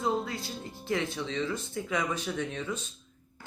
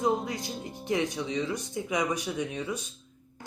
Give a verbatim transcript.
olduğu için iki kere çalıyoruz. Tekrar başa dönüyoruz.